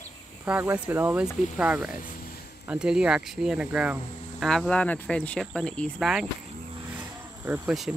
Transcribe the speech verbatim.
Progress will always be progress until you're actually on the ground. Avalon at Friendship on the East Bank. We're pushing